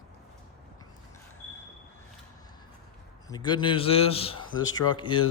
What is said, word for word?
And the good news is this truck is